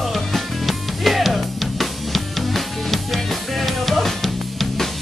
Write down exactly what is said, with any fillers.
(no speech)